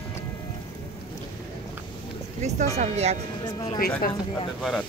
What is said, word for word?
Hristos a înviat. Hristos a înviat.